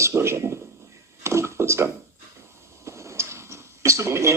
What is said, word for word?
Disclosure. It's done.